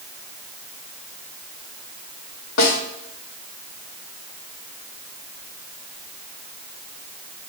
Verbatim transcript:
(no speech)